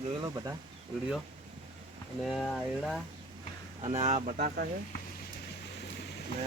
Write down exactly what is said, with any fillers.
જોઈ લો બધા વિડીયો. અને આ એડા અને આ બટાકા છે.